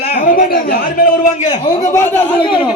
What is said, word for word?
யார் மேல வருவாங்க அவங்க பார்த்தா சொல்லணும்